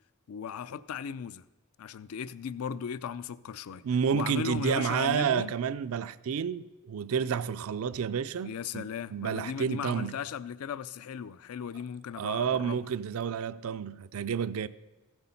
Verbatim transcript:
وهحط عليه موزه عشان ت- ايه تديك برضو ايه طعم سكر شويه. ممكن واعملهم يا تديها باشا، معاه اقلبهم. كمان بلحتين وترزع في الخلاط يا باشا. يا سلام، ما دي ما دي بلحتين ما تمر. عملتهاش قبل كده، بس حلوه حلوه دي، ممكن ابقى اه اجربها. ممكن تزود عليها التمر هتعجبك جامد.